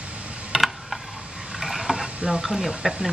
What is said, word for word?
รอข้าวเหนียวแป๊บนึง